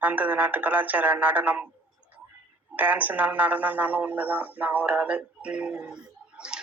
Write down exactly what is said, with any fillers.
அந்தந்த நாட்டு கலாச்சார நடனம், டான்ஸுனாலும் நடனம்னாலும் ஒன்று தான். நான் ஒரு ஆள்.